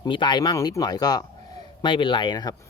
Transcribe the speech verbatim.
มีตายมั่งนิดหน่อยก็ไม่เป็นไรนะครับ